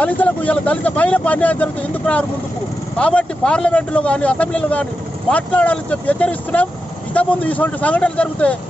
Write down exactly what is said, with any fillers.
దళితులకు ఇలా దళిత మహిళకు అన్యాయం జరుగుతుంది హిందూ ప్రహార్ ముందుకు. కాబట్టి పార్లమెంటులో కానీ అసెంబ్లీలో కానీ మాట్లాడాలని చెప్పి హెచ్చరిస్తున్నాం. ఇంతకుముందు ఇటువంటి సంఘటనలు జరిగితే